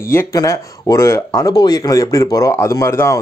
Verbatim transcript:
இயக்குன ஒரு அனுபவ இயக்குனர் எப்படி இருப்பாரோ அது மாதிரி தான்